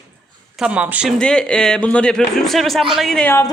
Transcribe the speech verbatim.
Tamam, şimdi e, bunları yapıyoruz. Yunus Emre, sen bana yine yardım